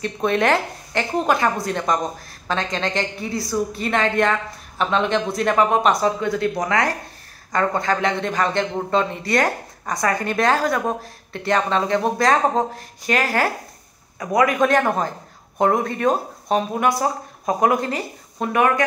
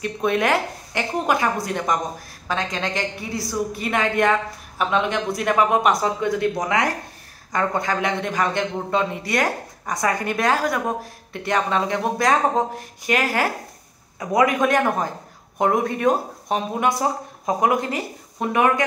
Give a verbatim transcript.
skip কৰিলে একো কথা বুজি নাপাব মানে কেনেকৈ কি দিছোঁ কি নাই দিয়া আপোনালোকে বুজি নাপাব পাছত গৈ যদি বনায় আৰু কথাবিলাক যদি ভালকৈ গুৰুত্ব নিদিয়ে আচাৰখিনি বেয়া হৈ যাব তেতিয়া আপোনালোকে মোক বেয়া ক'ব সেয়েহে বৰ দীঘলীয়া নহয় সৰু ভিডিঅ' সম্পূৰ্ণ চাওক সকলোখিনি সুন্দৰকৈ